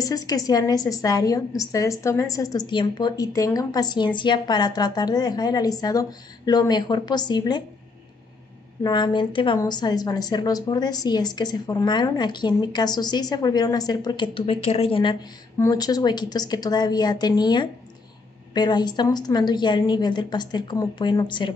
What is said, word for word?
veces que sea necesario, ustedes tómense su tiempo y tengan paciencia para tratar de dejar el alisado lo mejor posible. Nuevamente vamos a desvanecer los bordes si es que se formaron. Aquí en mi caso sí se volvieron a hacer porque tuve que rellenar muchos huequitos que todavía tenía. Pero ahí estamos tomando ya el nivel del pastel, como pueden observar.